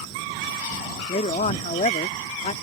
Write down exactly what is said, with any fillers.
Later on, however,